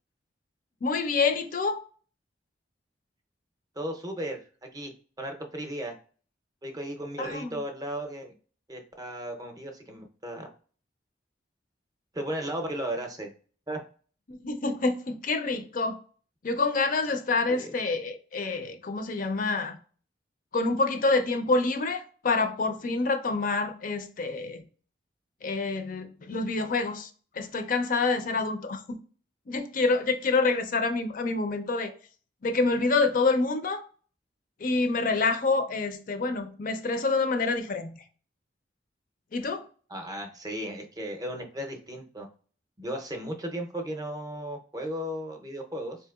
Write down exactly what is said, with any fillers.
Muy bien, ¿y tú? Todo súper aquí, con harto frío día. Estoy ahí con mi Ay, perrito al lado que, que está conmigo, así que me está... Se pone al lado para que lo abrace. qué rico. Yo con ganas de estar, Sí. este, eh, ¿cómo se llama? Con un poquito de tiempo libre para por fin retomar, este, el- los videojuegos. Estoy cansada de ser adulto. Ya quiero, ya quiero regresar a mi, a mi momento de, de que me olvido de todo el mundo y me relajo, este, bueno, me estreso de una manera diferente. ¿Y tú? Ah, sí, es que es un estrés distinto. Yo hace mucho tiempo que no juego videojuegos,